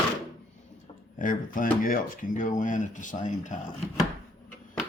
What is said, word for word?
everything else can go in at the same time.